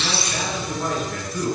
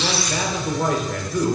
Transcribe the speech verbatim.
That's the white man, too.